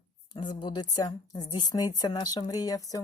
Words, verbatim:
збудеться, здійсниться наша мрія в цьому